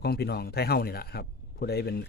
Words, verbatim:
ของพี่น้องไทยเฮานี่แหละครับผู้ใดเป็น